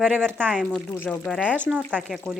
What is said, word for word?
Перевертаємо дуже обережно, так як олія